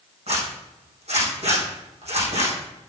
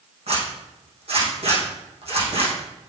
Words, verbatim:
(no speech)